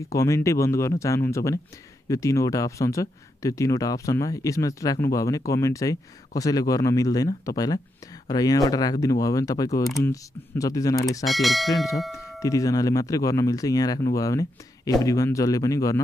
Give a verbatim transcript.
कमेन्टै बन्द गर्न चाहनुहुन्छ भने यो तीनवटा अप्सन छ, त्यो तीनवटा अप्सनमा यसमा राख्नुभयो भने कमेन्ट चाहिँ कसैले गर्न मिल्दैन तपाईँलाई। र यहाँबाट राखिदिनु भयो भने तपाईँको जुन जतिजनाले साथीहरू फ्रेन्ड छ त्यतिजनाले मात्रै गर्न मिल्छ। यहाँ राख्नुभयो भने एभ्री वान जसले पनि गर्न